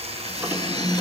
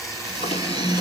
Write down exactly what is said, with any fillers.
(no speech)